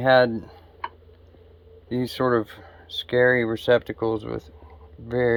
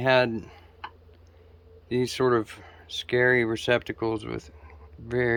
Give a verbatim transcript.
had these sort of scary receptacles with very